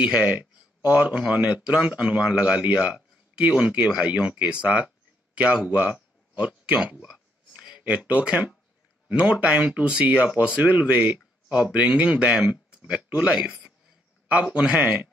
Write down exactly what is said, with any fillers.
है और उन्होंने तुरंत अनुमान लगा लिया कि उनके भाइयों के साथ क्या हुआ और क्यों हुआ। It took him no time to see a possible way of bringing them back to life. अब उन्हें